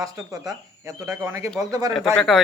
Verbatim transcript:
বাস্তব কথা। এত টাকা অনেকে বলতে পারে